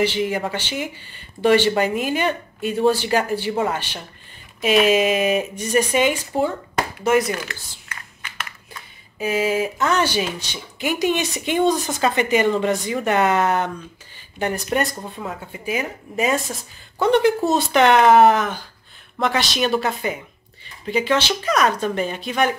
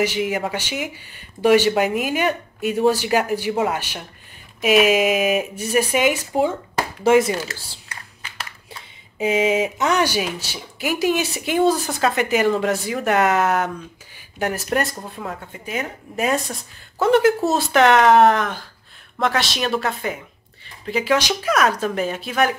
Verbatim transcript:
dois de abacaxi, dois de baunilha e duas de, de bolacha. É, dezesseis por dois euros. É, ah, gente, quem, tem esse, quem usa essas cafeteiras no Brasil da, da Nespresso, que eu vou filmar a cafeteira, dessas, quanto que custa uma caixinha do café? Porque aqui eu acho caro também, aqui vale